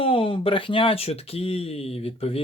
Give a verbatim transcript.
брехня, чутки, відповідно.